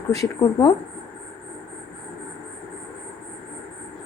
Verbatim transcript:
Crochet করব।